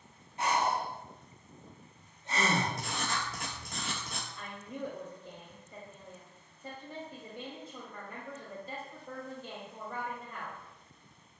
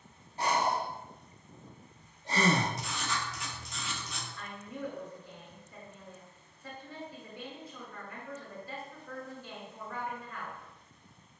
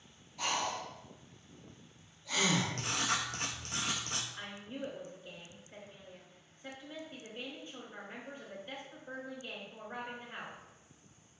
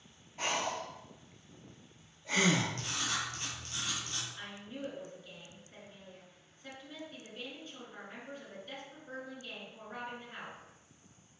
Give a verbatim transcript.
I knew it was a gang, said Amelia. Septimus, these abandoned children are members of a desperate burgling gang who are robbing the house.